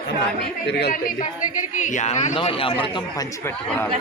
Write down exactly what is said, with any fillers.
ఈ ఆనందం ఈ అమృతం పంచిపెట్టుకోవాలి.